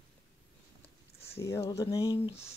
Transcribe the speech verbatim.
See all the names?